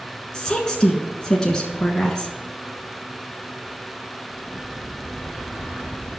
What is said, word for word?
Sixty, said Joseph Poorgrass.